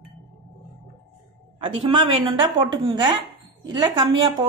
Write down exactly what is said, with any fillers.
அதிகமாக வேணும்னா போட்டுக்குங்க, இல்லை கம்மியாக போ